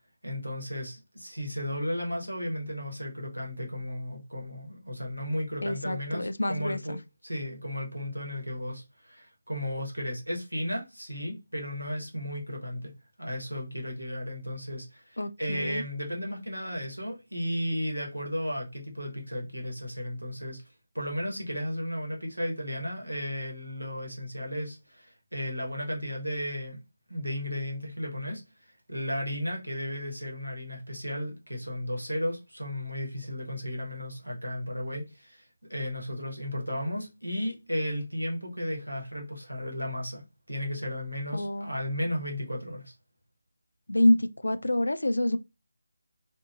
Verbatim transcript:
Entonces, si se dobla la masa, obviamente no va a ser crocante como, como, o sea, no muy crocante al Exacto, menos, es más como el, pu- gruesa. sí, como el punto en el que vos, como vos querés. Es fina, sí, pero no es muy crocante. A eso quiero llegar. Entonces, Ok. eh, depende más que nada de eso y de acuerdo a qué tipo de pizza quieres hacer. Entonces, por lo menos si quieres hacer una buena pizza italiana, eh, lo esencial es eh, la buena cantidad de, de ingredientes que le pones. La harina, que debe de ser una harina especial, que son dos ceros, son muy difíciles de conseguir, a menos acá en Paraguay. Eh, nosotros importábamos. Y el tiempo que dejas reposar la masa tiene que ser al menos, O al menos veinticuatro horas. veinticuatro horas, eso es